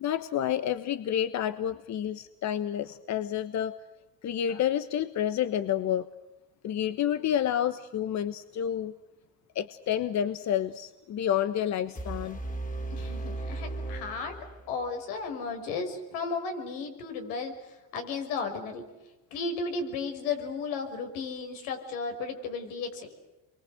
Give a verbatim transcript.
That's why every great artwork feels timeless, as if the creator is still present in the work. Creativity allows humans to extend themselves beyond their lifespan. And art also emerges from our need to rebel against the ordinary. Creativity breaks the rule of routine, structure, predictability, et cetera.